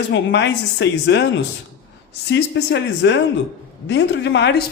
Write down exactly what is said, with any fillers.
mesmo mais de seis anos se especializando dentro de uma área específica.